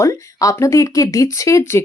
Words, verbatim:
আপনাদেরকে দিচ্ছে যে